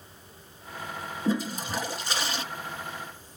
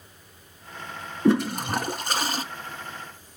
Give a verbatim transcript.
(no speech)